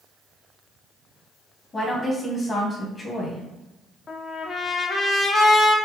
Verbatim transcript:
Why don't they sing songs with joy?